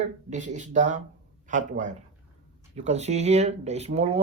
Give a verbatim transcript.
This is the hot wire. You can see here the small one.